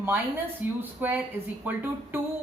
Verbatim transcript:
minus u square is equal to two